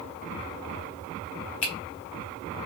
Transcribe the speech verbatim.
(no speech)